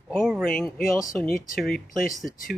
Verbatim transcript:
O-ring, we also need to replace the two